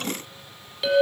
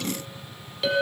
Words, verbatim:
(no speech)